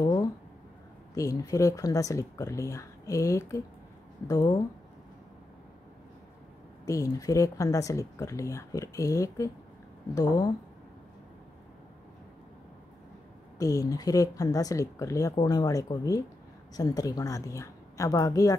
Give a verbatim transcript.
दो तीन, फिर एक फंदा स्लिप कर लिया, एक दो तीन, फिर एक फंदा स्लिप कर लिया, फिर एक दो तीन, फिर एक फंदा स्लिप कर लिया, कोने वाले को भी संतरी बना दिया। अब आगे